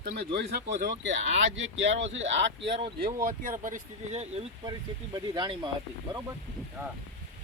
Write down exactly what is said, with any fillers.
તમે જોઈ શકો છો કે આ જે કેરો છે આ કેરો જેવો અત્યારે પરિસ્થિતિ છે એવી જ પરિસ્થિતિ બધી રાણીમાં હતી, બરોબર? હા.